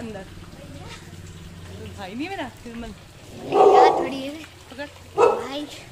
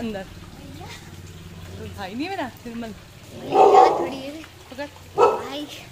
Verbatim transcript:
अंदर भाई नहीं मेरा, पकड़।